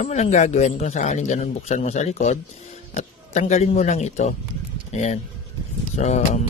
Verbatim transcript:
Ano mo lang gagawin kung sakaling ganun, buksan mo sa likod at tanggalin mo lang ito. Ayan. So,